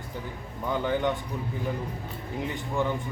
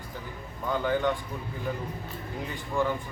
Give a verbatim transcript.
మా లైలా స్కూల్ పిల్లలు English forums